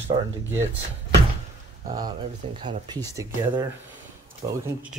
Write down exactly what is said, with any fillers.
Starting to get uh, everything kind of pieced together, but we can